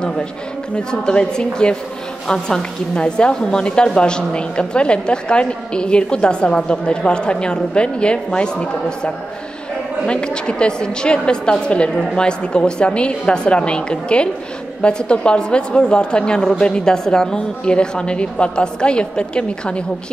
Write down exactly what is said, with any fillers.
Քննություն տվեցինք եւ անցանք գիմնազիա, հումանիտար բաժինն էինք ընտրել, այնտեղ կային երկու դասավանդողներ, Վարդանյան Ռուբեն եւ Մայիս Նիկողոսյան։ Մենք չգիտես ինչի, այդպես ստացվել էր, որ Մայիս Նիկողոսյանի դասարան էինք ընկել, բայց հետո պարզվեց, որ Վարդանյան Ռուբենի դասարանում երեխաների պակաս կա եւ պետք է մի քանի հոգի